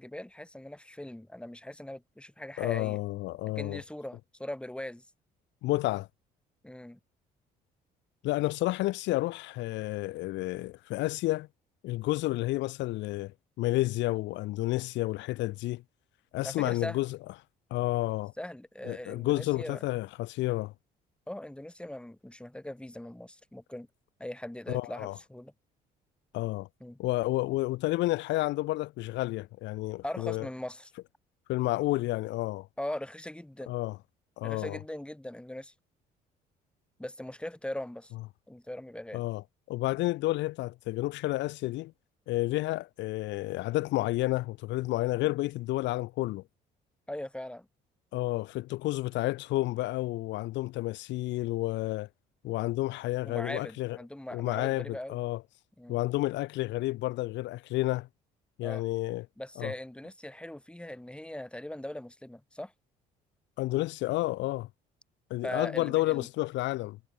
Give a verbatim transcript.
جبال، حاسس ان انا في فيلم، انا مش حاسس ان انا بشوف حاجه حقيقيه. اه لكن دي اه صوره صوره برواز. متعة. امم. لا انا بصراحة نفسي اروح آه، آه، في اسيا، الجزر اللي هي مثلا آه، ماليزيا واندونيسيا والحتت دي. على اسمع فكره ان سهل. الجزء اه سهل آه، الجزر اندونيسيا. بتاعتها خطيرة. اه اندونيسيا ما مش محتاجه فيزا من مصر، ممكن اي حد يقدر يطلعها اه بسهوله. اه مم. و و و وتقريبا الحياة عندهم برضك مش غالية يعني، ارخص في من مصر. في في المعقول يعني. اه اه رخيصه جدا. اه رخيصه اه جدا جدا اندونيسيا. بس المشكله في الطيران، بس اه إن الطيران بيبقى غالي. اه وبعدين الدول اللي هي بتاعت جنوب شرق آسيا دي آه، ليها آه، عادات معينة وتقاليد معينة غير بقية الدول العالم كله. ايوه فعلا. اه في الطقوس بتاعتهم بقى، وعندهم تماثيل و... وعندهم حياة غريبة ومعابد، وأكل غ... عندهم مع- معابد غريبه ومعابد. قوي. اه وعندهم الأكل غريب برضك غير أكلنا اه يعني. بس اه اندونيسيا الحلو فيها ان هي تقريبا دولة مسلمة، صح؟ أندونيسيا اه اه دي أكبر فال دولة ال... مسلمة في العالم.